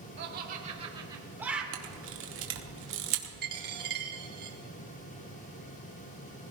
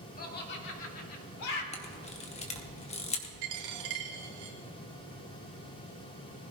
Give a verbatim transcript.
(no speech)